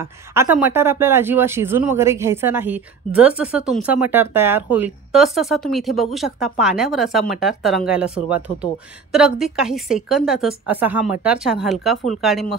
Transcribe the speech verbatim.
आता मटार आपल्याला अजिबात शिजून वगैरे घ्यायचं नाही। जसजसं तुमचा मटार तयार होईल तस तसा तुम्ही इथे बघू शकता पाण्यावर असा मटार तरंगायला सुरुवात होतो। तर अगदी काही सेकंदातच असा हा मटार छान हलका फुलका आणि